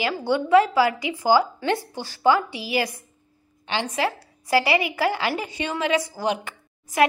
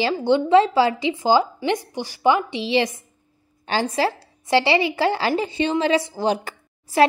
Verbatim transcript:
Goodbye Party for Miss Pushpa T S. Answer: satirical and humorous work.